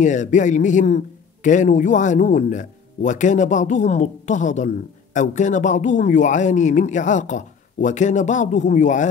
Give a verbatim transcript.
بعلمهم كانوا يعانون، وكان بعضهم مضطهدا، أو كان بعضهم يعاني من إعاقة، وكان بعضهم يعاني